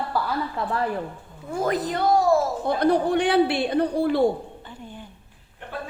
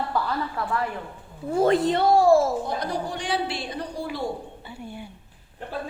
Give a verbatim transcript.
Paa ng kabayo. Oh, yo! Oh, anong ulo yan, Be? Anong ulo? Ano yan? Kapag